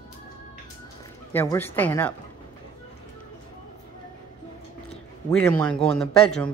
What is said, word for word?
Yeah, we're staying up. We didn't want to go in the bedroom